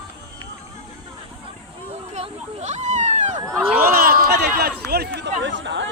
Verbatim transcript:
지원아 끝까지 얘기하지. 지원이 죽겠다고 열심히 안 하지.